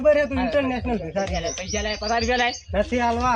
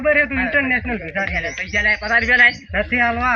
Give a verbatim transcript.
ખબર હે તું ઇન્ટરનેશનલ ભેગા પૈસા લાય પચાસ રૂપિયા લાય નથી હાલવા